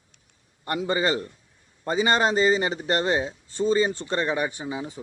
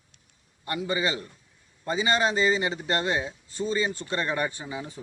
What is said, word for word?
அன்பர்கள் பதினாறாம் தேதி நடத்திட்டாவே சூரியன் சுக்கிர கடாட்சம்னு சொல்லுவாங்க.